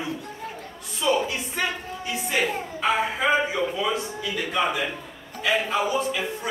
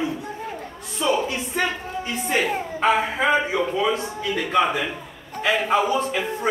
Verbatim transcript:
So he said, he said, I heard your voice in the garden, and I was afraid.